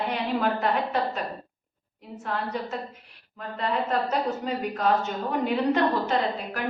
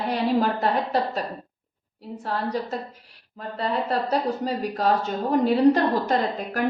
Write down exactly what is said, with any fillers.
है यानी मरता है तब तक, इंसान जब तक मरता है तब तक उसमें विकास जो है वो निरंतर होता रहता है,